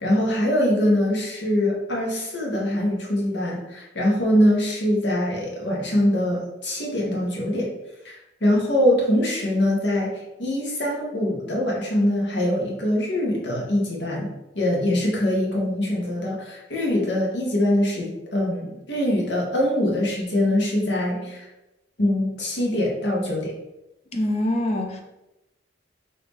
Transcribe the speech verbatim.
然后还有一个呢是二四的韩语初级班，然后呢是在晚上的七点到九点。然后同时呢，在一三五的晚上呢，还有一个日语的一级班，也也是可以供您选择的。日语的一级班的时嗯，日语的 N 五的时间呢是在，嗯，七点到九点。哦。